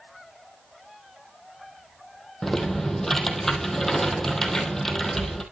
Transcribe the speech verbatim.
(no speech)